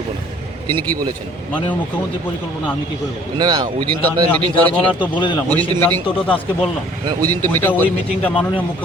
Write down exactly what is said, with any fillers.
তিনি কি বলেছেন? মাননীয় মুখ্যমন্ত্রীর পরিকল্পনা আমি কি করব? না না ওই দিন তো আপনারা মিটিং করেছিলেন, তো বলে দিলাম। ওই সিদ্ধান্তটা তো আজকে বললাম। ওই দিন তো মিটিং, ওই মিটিংটা মাননীয়